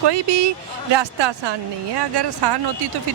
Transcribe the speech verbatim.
कोई भी रास्ता आसान नहीं है, अगर आसान होती तो फिर